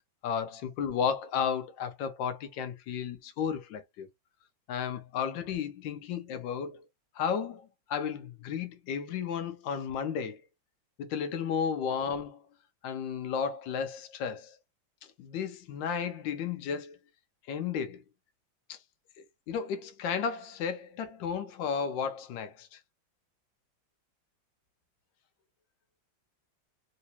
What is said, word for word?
or simple walk out after party can feel so reflective. I'm already thinking about how I will greet everyone on Monday with a little more warmth and lot less stress. This night didn't just end it. You know, it's kind of set the tone for what's next.